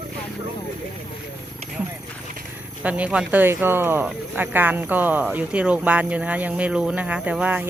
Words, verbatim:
ตอนนี้ควันเตยก็อาการก็อยู่ที่โรงพยาบาลอยู่นะคะยังไม่รู้นะคะแต่ว่า